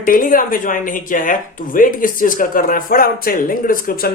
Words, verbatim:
Telegram पे join नहीं किया है तो वेट किस चीज का कर रहे हैं, फटाफट से लिंक डिस्क्रिप्शन